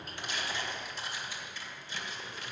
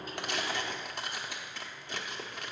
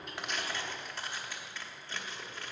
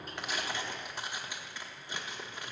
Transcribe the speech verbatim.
(no speech)